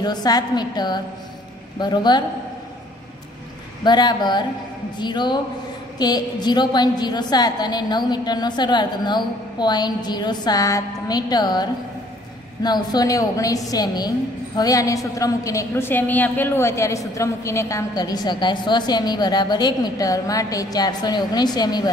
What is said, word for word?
Zero सात metre बरोबर बराबर जीरो के जीरो पॉइंट जीरो सात अने नौ मीटर सरवाळो तो नौ पॉइंट जीरो सात मीटर नौ सौ ने ओगनीस सेमी। हवे आने सूत्र मूकीने एकलू सेमी आपेलू होय त्यारे सूत्र मूकीने काम करी शकाय। सौ सेमी बराबर एक मीटर माटे चार सौ ने ओगनीस सेमी